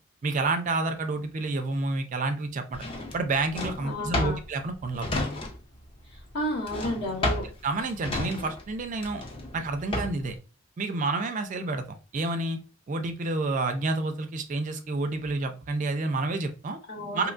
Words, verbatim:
మీకెలాంటి Aadhaar card ఓటీపీలు ఇవ్వము. మీకెలాంటివి చెప్పమంటారు. But బ్యాంకింగ్‌లో కంపల్సరీ ఆహా! ఓటీపీ లేకుండా పనులవ్వవు. ఆ! అవునండి. అవ్వవు. గమనించండి. నేను ఫస్ట్ నుండి నేను నాకర్థం కానిదిదే. మీకు మనమే మెసేజ్‌లు పెడతాం. ఏమని? ఓటీపీలు అజ్ఞాతవసులకి, స్ట్రేంజర్స్‌కి ఓటీపీలు చెప్పకండి అది అని మనమే చెప్తాం. మన అవును.